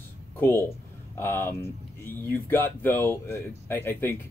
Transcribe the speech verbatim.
Cool. Um, you've got, though, uh, I, I think